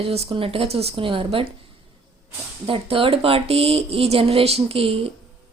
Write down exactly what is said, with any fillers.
చూసుకున్నట్టుగా చూసుకునేవారు. But that third party ఈ జనరేషన్కి